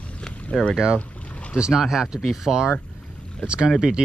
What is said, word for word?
There we go. Does not have to be far. It's going to be